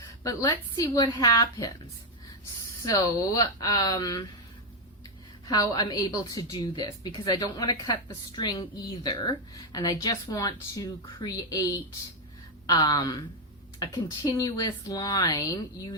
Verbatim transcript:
But let's see what happens. So, um, how I'm able to do this, because I don't want to cut the string either, and I just want to create um, a continuous line using